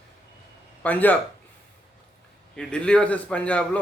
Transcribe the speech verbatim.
పంజాబ్, ఈ ఢిల్లీ వర్సెస్ పంజాబ్లో